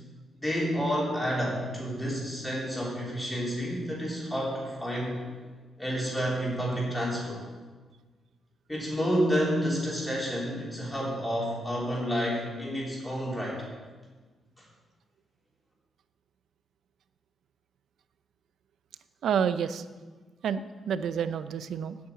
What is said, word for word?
They all add up to this sense of efficiency that is hard to find elsewhere in public transport. It's more than just a station, it's a hub of urban life in its own right. Uh, yes, and the design of this, you know.